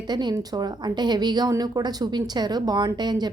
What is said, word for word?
అయితే నేను చూ అంటే హెవీగా ఉన్నవి కూడా చూపించారు బాగుంటాయి అని చెప్పి